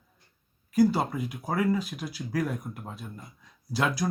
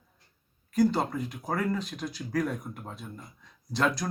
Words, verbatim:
কিন্তু আপনি যেটা করেন না সেটা হচ্ছে বেল আইকনটা বাজান না, যার জন্য